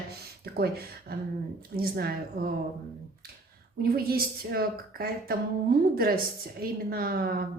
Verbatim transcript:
такой, не знаю, у него есть какая-то мудрость именно